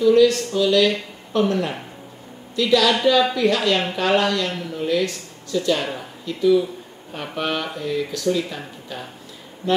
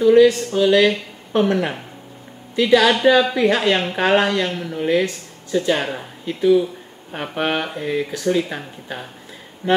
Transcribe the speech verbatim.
tulis oleh pemenang. Tidak ada pihak yang kalah yang menulis sejarah. Itu apa eh, kesulitan kita.